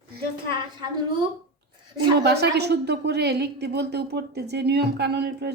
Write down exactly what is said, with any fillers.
যথা সাধুরূপ। কোনো ভাষাকে শুদ্ধ করে লিখতে বলতে ও পড়তে যে নিয়ম কানুনের প্রয়োজন